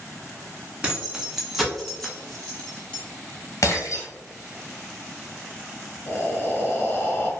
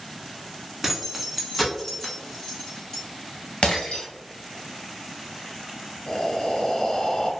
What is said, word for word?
(no speech)